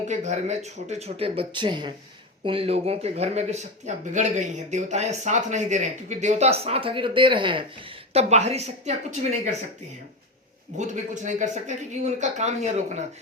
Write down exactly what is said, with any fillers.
के घर में छोटे छोटे बच्चे हैं, उन लोगों के घर में भी शक्तियां बिगड़ गई हैं, देवताएं साथ नहीं दे रहे हैं, क्योंकि देवता साथ अगर दे रहे हैं तब बाहरी शक्तियां कुछ भी नहीं कर सकती हैं, भूत भी कुछ नहीं कर सकते, क्योंकि उनका काम ही है रोकना।